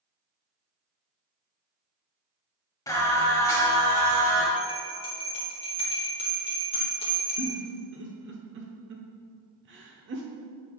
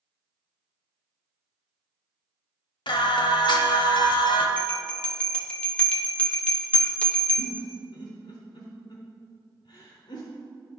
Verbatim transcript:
(no speech)